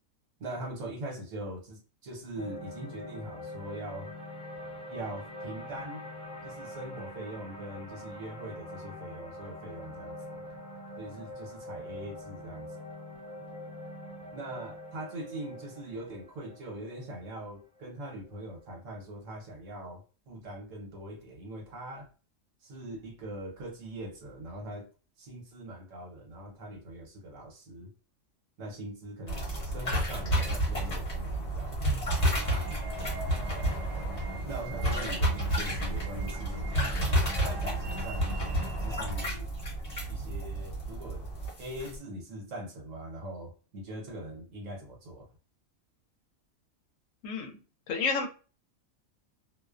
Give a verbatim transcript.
那他们从一开始就就是已经决定好说要要平担，就是生活费用跟就是约会的这些费用，所有费用这样子，所以是就是采 A A 制这样子。那他最近就是有点愧疚，有点想要跟他女朋友谈判，说他想要负担更多一点，因为他是一个科技业者，然后他薪资蛮高的，然后他女朋友是个老师，那薪资可能生活上比较落落。那我想说，这个有关系在感情上，就是一些如果 A A 制你是赞成吗？然后你觉得这个人应该怎么做？嗯，可能因为他们